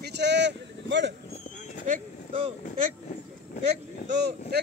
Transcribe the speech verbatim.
पीछे मुड़, एक दो एक एक दो एक।